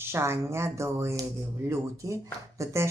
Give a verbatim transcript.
шання до в люті, до те,